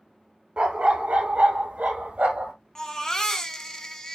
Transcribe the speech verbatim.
(no speech)